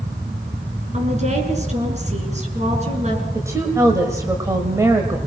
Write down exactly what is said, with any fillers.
On the day the storm ceased, Walter left the two eldest were called Marigold